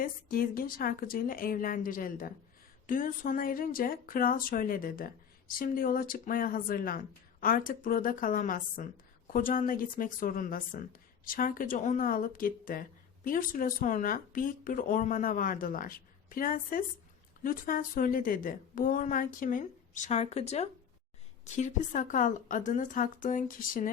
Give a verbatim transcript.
Gezgin şarkıcıyla evlendirildi. Düğün sona erince kral şöyle dedi: "Şimdi yola çıkmaya hazırlan. Artık burada kalamazsın. Kocanla gitmek zorundasın." Şarkıcı onu alıp gitti. Bir süre sonra büyük bir ormana vardılar. Prenses, "Lütfen söyle" dedi. "Bu orman kimin?" Şarkıcı, "Kirpi Sakal adını taktığın kişinin